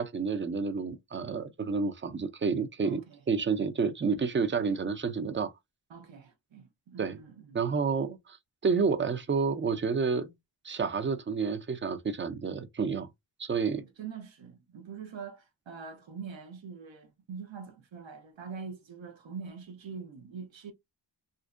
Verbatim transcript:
庭的人的那种呃，就是那种房子可以可以可以申请，对，你必须有家庭才能申请得到。OK，嗯对，嗯嗯然后对于我来说，我觉得小孩子的童年非常非常的重要，所以真的是，不是说呃童年是那句话怎么说来着？大概意思就是说童年是治愈你是